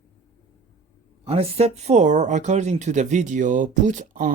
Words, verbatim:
On step four, according to the video, put on